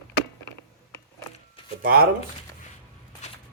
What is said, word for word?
The bottoms